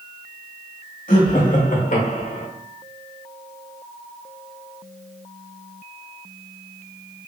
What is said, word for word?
(no speech)